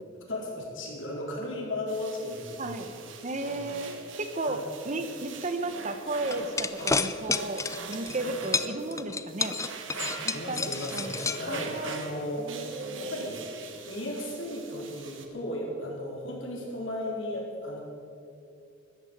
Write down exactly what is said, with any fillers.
ふたつのシングル、あの軽いバードウォッチにはい。へえ、結構み見つかりますか？声したところにこう抜けるといるもんですかね？いっぱい？います、います。はい。はい。あの、やっぱり見やすいというと、あの、ほんとに人前にあの